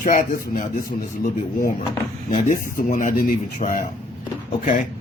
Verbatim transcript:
Try this one now. This one is a little bit warmer. Now, this is the one I didn't even try out. Okay?